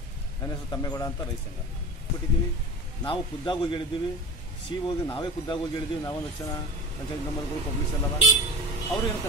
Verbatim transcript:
ನನ್ನ ಹೆಸರು ತಮ್ಮೇಗೌಡ ಅಂತ ರೈತ ಸಂಘ ಕೊಟ್ಟಿದ್ದೀವಿ. ನಾವು ಖುದ್ದಾಗಿ ಹೋಗಿ ಹೇಳಿದ್ದೀವಿ, ಸಿ ಹೋಗಿ ನಾವೇ ಖುದ್ದಾಗಿ ಹೋಗಿ ಹೇಳಿದ್ದೀವಿ. ನಾವೊಂದು ಲಕ್ಷ ಜನ ಪಂಚಾಯತ್ ನಂಬರ್ಗಳು ಪಬ್ಲಿಷ್ ಅಲ್ಲವ ಅವರು